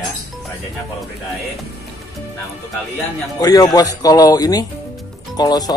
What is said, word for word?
Ya, rajanya kalau udah gae. Nah untuk kalian yang mau oh iya bos, kalau ini kalau soal